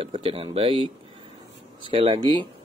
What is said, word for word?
bekerja dengan baik. Sekali lagi,